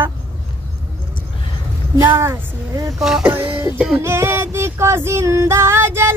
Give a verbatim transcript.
नासिर को और जुनेद को जिंदा जला